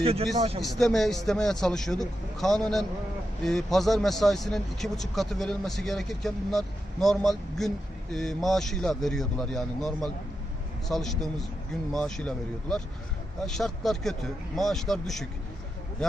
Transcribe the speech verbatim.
Biz istemeye istemeye çalışıyorduk. Kanunen e, pazar mesaisinin iki buçuk katı verilmesi gerekirken bunlar normal gün e, maaşıyla veriyordular, yani normal çalıştığımız gün maaşıyla veriyordular. Yani şartlar kötü, maaşlar düşük.